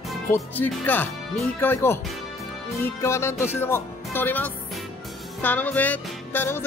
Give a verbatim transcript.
こっち行くか。右側行こう。右側なんとしてでも取ります。頼むぜ。頼むぜ。